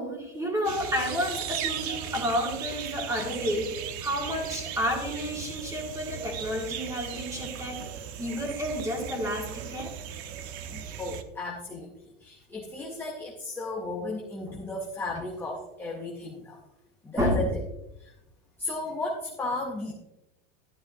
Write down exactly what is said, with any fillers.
You know, I was thinking about this the other day, how much our relationship with the technology has been shifted even in just the last decade. Oh, absolutely. It feels like it's uh, woven into the fabric of everything now, doesn't it? So, what sparked you?